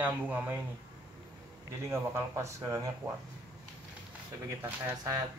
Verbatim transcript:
nyambung sama ini, jadi nggak bakal pas, gagangnya kuat. Coba kita sayat-sayat.